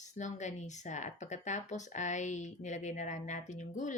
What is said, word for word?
Longganisa. At pagkatapos ay nilagay na rin natin yung gulay.